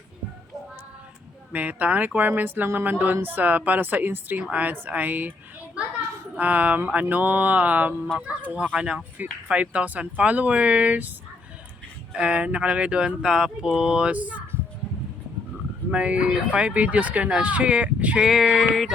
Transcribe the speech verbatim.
Meta. Ang requirements lang naman doon sa para sa in-stream ads ay um, ano, um, makakuha ka ng five thousand followers. And nakalagay doon, tapos may five videos ka na share, shared.